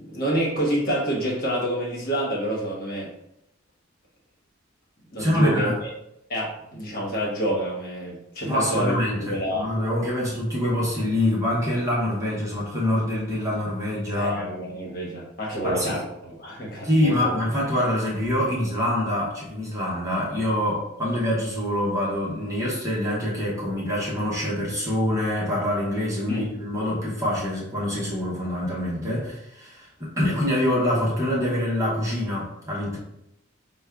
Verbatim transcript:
Non è così tanto gettonato come l'Islanda, però secondo me non Secondo me gioca però, come... eh, diciamo, se la gioca come... C'è ma tanto da assolutamente, ma recuperare. ovviamente su tutti quei posti lì, ma anche la Norvegia, soprattutto il nord del- della Norvegia, Eh, quello invece. Anche quello caro. pazzesco. Caro, Sì, molto ma, ma caro. infatti guarda, ad esempio io in Islanda, cioè in Islanda, io quando viaggio solo vado negli ostelli anche che ecco, mi piace conoscere persone, parlare inglese, quindi Mm. il modo più facile se- quando sei solo fondamentalmente. Quindi avevo la fortuna di avere la cucina all'interno.